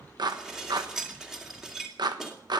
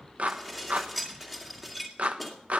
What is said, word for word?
(no speech)